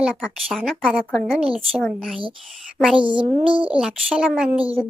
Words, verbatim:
పక్షాన పదకొండు నిలిచి ఉన్నాయి. మరి ఇన్ని లక్షల మంది